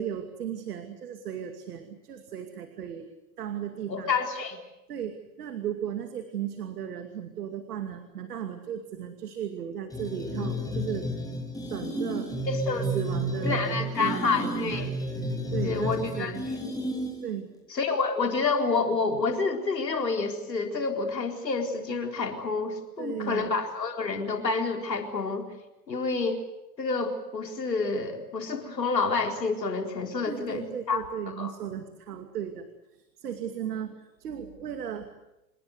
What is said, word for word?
有金钱，就是谁有钱，就谁才可以到那个地方。对，那如果那些贫穷的人很多的话呢，难道他们就只能继续留在这里，然后就是等着死亡的自然的灾害？对，对，我觉得，对，所以我我觉得我我我是自己认为也是，这个不太现实，进入太空，不可能把所有人都搬入太空，因为这个不是不是普通老百姓所能承受的这个价格。对对对，你说的超对的。所以其实呢，就为了